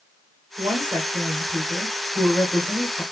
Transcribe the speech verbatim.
One President, Peter, who represented